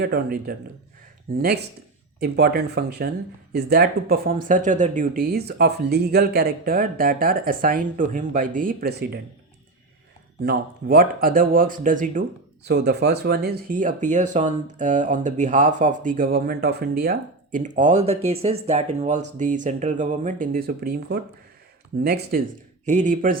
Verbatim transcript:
Attorney General. Next important function is that to perform such other duties of legal character that are assigned to him by the President. Now, what other works does he do? So the first one is he appears on uh, on the behalf of the Government of India in all the cases that involves the central government in the Supreme Court. Next is he represents